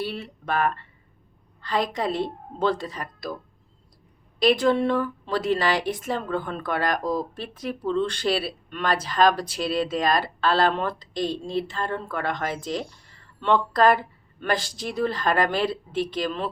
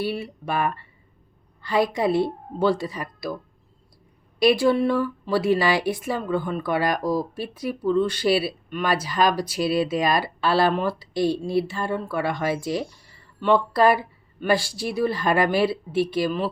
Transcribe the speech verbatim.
ইল বা হায়কালি বলতে থাকত। এজন্য মদিনায় ইসলাম গ্রহণ করা ও পিতৃপুরুষের মাযহাব ছেড়ে দেয়ার আলামত এই নির্ধারণ করা হয় যে মক্কার মসজিদুল হারামের দিকে মুখ